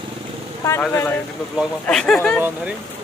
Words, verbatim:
आज लाग्यो तिम्रो ब्लगमा फर्स्ट बनाउँदाखेरि